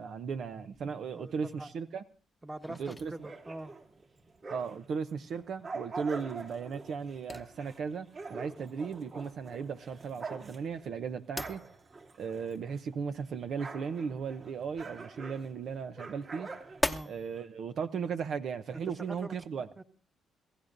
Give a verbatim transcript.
عندنا يعني. فانا قلت له اسم الشركه بعد درستك وكده. اه اه قلت له اسم الشركه وقلت له البيانات، يعني انا في سنه كذا وعايز تدريب يكون مثلا هيبدا في شهر سبعة او شهر ثمانية في الاجازه بتاعتي، بحيث يكون مثلا في المجال الفلاني اللي هو الاي اي او الماشين ليرنينج اللي انا شغال فيه. وطلبت منه كذا حاجه يعني، فحلو فيه ان هو ممكن ياخد وقت.